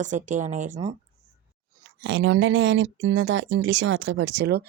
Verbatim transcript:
Set ചെയ്യാനായിരുന്നു. അതിനുകൊണ്ട് തന്നെ ഞാൻ ഇന്നത്തെ ഇംഗ്ലീഷ് മാത്രമേ പഠിച്ചുള്ളൂ.